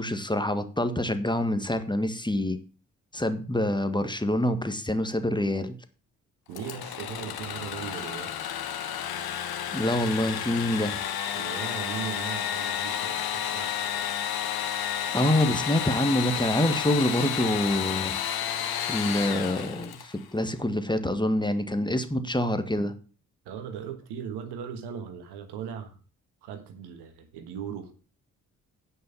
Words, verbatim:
مش الصراحة بطلت أشجعهم من ساعة ما ميسي ساب برشلونة وكريستيانو ساب الريال. ليه بس كده كده رونالدو يعني؟ لا والله، في مين ده؟ الواد لامين يامال دي صراحة تحفة. اه، ده سمعت عنه، ده كان عامل شغل برضو في ال- في الكلاسيكو اللي فات أظن، يعني كان اسمه اتشهر كده. اه، ده بقاله كتير، الواد ده بقاله سنة ولا حاجة طالع. خد ال- اليورو.